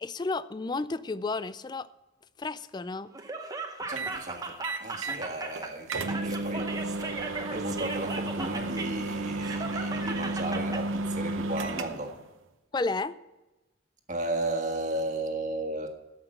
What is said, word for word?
È solo molto più buono, è solo fresco, no? Certo, certo. Eh sì, è incredibile. Poi ho avuto anche la fortuna di, di, di mangiare nella pizzeria più buona al mondo. Qual è? Eh,